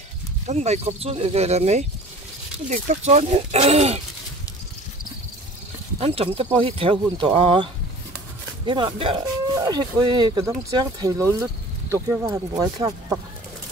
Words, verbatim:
Kan bài cọp chôn rồi là mấy đi cắt chôn anh chấm tới bao hít theo hồn tổ cái mà biết hết coi cái đống trắng thầy lối lướt tục cái vào hành bói khác tặc